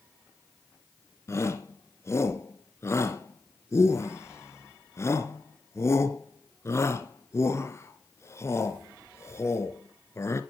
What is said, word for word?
Oh,